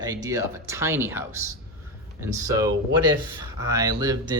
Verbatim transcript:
idea of a tiny house. And so what if I lived in